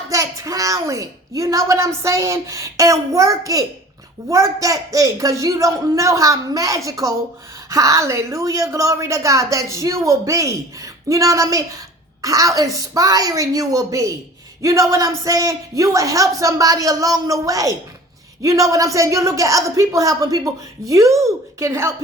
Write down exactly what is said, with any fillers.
that talent. You know what I'm saying? And work it. Work that thing, because you don't know how magical, hallelujah, glory to God, that you will be. You know what I mean? How inspiring you will be. You know what I'm saying? You will help somebody along the way. You know what I'm saying? You look at other people helping people. You can help people.